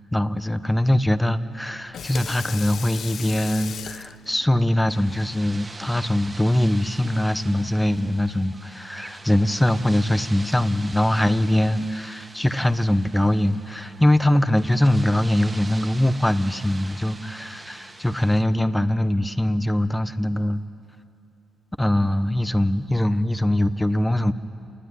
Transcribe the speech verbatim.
脑子，可能就觉得，就是他可能会一边树立那种就是他那种独立女性啊什么之类的那种人设或者说形象嘛，然后还一边去看这种表演，因为他们可能觉得这种表演有点那个物化女性的，就就可能有点把那个女性就当成那个，呃，一种一种一种有有有某种